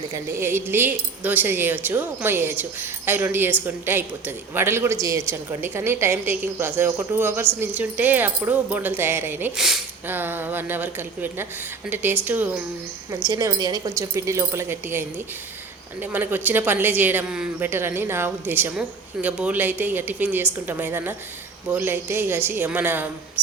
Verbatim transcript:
ఎందుకంటే ఇడ్లీ దోశ చేయొచ్చు, ఉప్మా చేయొచ్చు, అవి రెండు చేసుకుంటే అయిపోతుంది. వడలు కూడా చేయొచ్చు అనుకోండి, కానీ టైం టేకింగ్ ప్రాసెస్. ఒక టూ అవర్స్ నుంచి ఉంటే అప్పుడు బోండలు తయారైనాయి. వన్ అవర్ కలిపి పెట్టిన అంటే టేస్ట్ మంచిగానే ఉంది, కానీ కొంచెం పిండి లోపల గట్టిగా అయింది. అంటే మనకు వచ్చిన పనులే చేయడం బెటర్ అని నా ఉద్దేశము. ఇంకా బౌల్ అయితే ఇక టిఫిన్ చేసుకుంటాం ఏదన్నా. బౌల్ అయితే ఇక మన